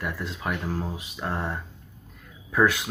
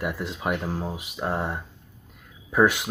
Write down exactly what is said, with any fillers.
that this is probably the most uh, personal